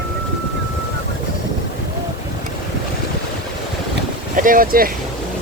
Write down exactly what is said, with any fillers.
এটাই হচ্ছে